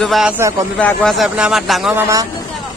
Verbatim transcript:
আছে কমিবা আগুৱাইছে আপোনাৰ আমাৰ ডাঙৰ মামা